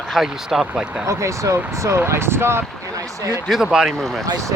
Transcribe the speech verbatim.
how you stopped like that. Okay, so so I stopped and I said... You, do the body movements. I said,